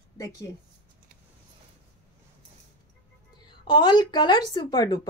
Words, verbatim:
देखिए all colour super duper.